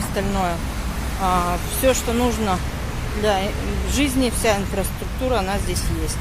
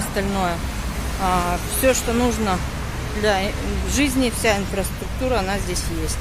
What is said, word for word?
остальное. Все, что нужно для жизни, вся инфраструктура, она здесь есть.